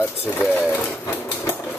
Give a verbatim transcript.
Today.